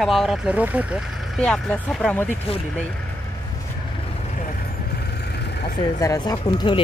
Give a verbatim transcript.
वावरातलं रोप होतं ते आपल्या सपरामध्ये ठेवलेलं आहे, असं जरा झाकून ठेवले.